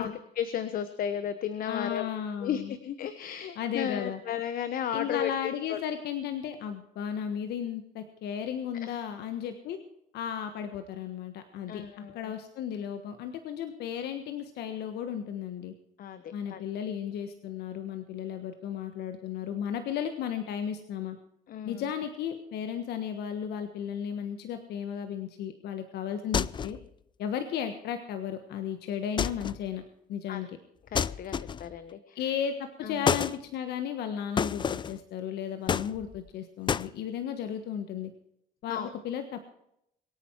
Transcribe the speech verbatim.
Notifications ఒస్తాయి గదా! తిన్నావారా బుజ్జి ఆ! అదే ఆ! గదా! అట్లా అనగానే ఇంకా ఆర్డర్ అలా పెట్టేసుకోవడం. అడిగేసరికేంటంటే, అబ్బా! నా మీద ఇంత కేరింగ్ ఉందా అని జెప్పి ఆహ్, పడిపోతారనమాట. అది. అక్కడ ఆ! వస్తుంది లోపం. అంటే కొంచెం పేరెంటింగ్ స్టైల్‌లో గూడా ఉంటుందండి. అదే. మన అదే. పిల్లలు ఏం చేస్తున్నారు? మన పిల్లలు ఎవరితో మాట్లాడుతున్నారు? మన పిల్లలకి మనం టైమ్ ఇస్తున్నామా? హ్మ్. నిజానికి పేరెంట్స్ అనేవాళ్ళు వాళ్ళ పిల్లల్ని మంచిగా ప్రేమగా పెంచి, వాళ్ళకి కావాల్సింది ఇస్తే ఎవరికీ అట్రాక్ట్ అవ్వరు. అది చెడైనా, మంచైనా అది. నిజానికి. కరెక్ట్‌గా చెప్పారండి. ఏ తప్పు ఆ! చేయాలనిపించినా గాని వాళ్ళ నాన్నలు గుర్తొచ్చేస్తారు. లేదా వాళ్ళ అమ్మ గుర్తొచ్చేస్తూ ఉంటది. ఈ విధంగా జరుగుతూ ఉంటుంది. వా ఒక అవును. పిల్లలు తప్